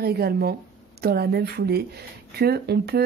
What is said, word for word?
également dans la même foulée que on peut